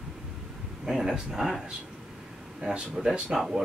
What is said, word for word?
Man, that's nice. And I said, but that's not what